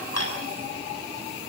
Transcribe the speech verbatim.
(no speech)